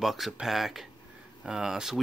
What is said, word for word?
bucks a pack. Uh, so we